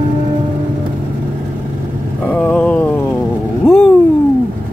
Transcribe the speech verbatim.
Oh, woo!